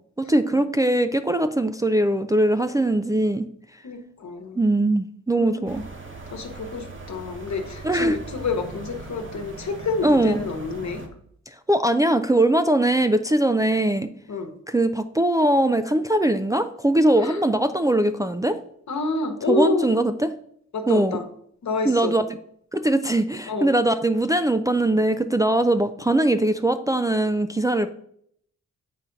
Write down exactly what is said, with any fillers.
어떻게 그렇게 꾀꼬리 같은 목소리로 노래를 하시는지. 그니까 음, 너무 좋아. 다시 보고 싶다. 근데 지금 유튜브에 막 검색해봤더니 최근 무대는 어. 없네. 어, 아니야. 그 얼마 전에, 며칠 전에, 응. 그 박보검의 칸타빌레인가? 거기서 한 번 나갔던 걸로 기억하는데? 아, 저번 주인가, 오, 그때? 맞다, 어. 맞다. 나와 근데 나도 있어. 아직, 그치, 그치. 근데 어, 나도 아직 무대는 못 봤는데, 그때 나와서 막 반응이 되게 좋았다는 기사를